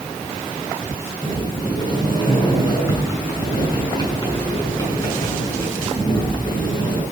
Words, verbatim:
(no speech)